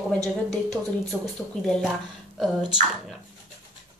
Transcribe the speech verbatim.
Come già vi ho detto, utilizzo questo qui della uh, C N.